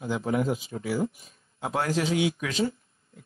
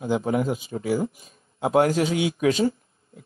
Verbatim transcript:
അതേപോലെ സബ്സ്റ്റിറ്റ്യൂട്ട് ചെയ്തു. അപ്പോൾ അതിനുശേഷം ഈ ഇക്വേഷൻ